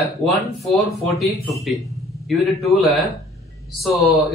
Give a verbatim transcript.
one, four, fourteen, fifteen. Unit two la so